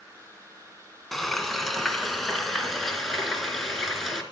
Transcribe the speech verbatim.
(no speech)